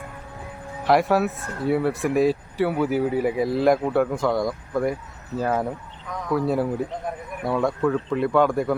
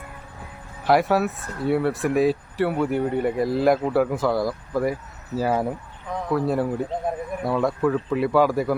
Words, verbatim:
Hi friends, U M വെബ്സിൻ്റെ ഏറ്റവും പുതിയ വീഡിയോയിലേക്ക് എല്ലാ കൂട്ടുകാർക്കും സ്വാഗതം. അപ്പോൾ അതെ ഞാനും കുഞ്ഞനും കൂടി നമ്മളുടെ കുഴിപ്പള്ളി പാടത്തേക്ക്